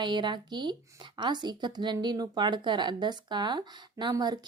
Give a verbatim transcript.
era ki as ikat dandi nu padkar adas ka na marki